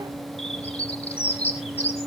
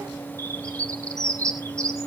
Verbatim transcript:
(no speech)